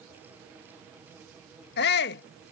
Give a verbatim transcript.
Hey!